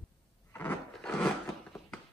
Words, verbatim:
(no speech)